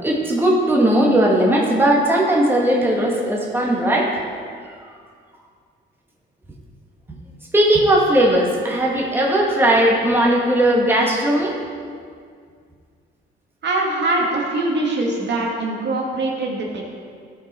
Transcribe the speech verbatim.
It's good to know your limits, but sometimes a little risk is fun, right? Speaking of flavors, have you ever tried molecular gastronomy? I've had a few dishes that incorporated the tech.